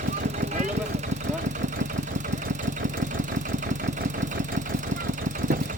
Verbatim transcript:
(no speech)